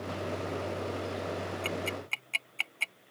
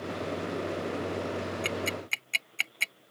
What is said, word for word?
(no speech)